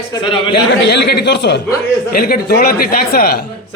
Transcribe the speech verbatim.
ಎಲ್ಲಿ ಕಟ್ಟಿ ಎಲ್ಲಿ ಕಟ್ಟಿ ತೋರಿಸು ಎಲ್ಲಿ ಕಟ್ಟಿ ತೊಗೊಳತ್ತಿ ಟ್ಯಾಕ್ಸ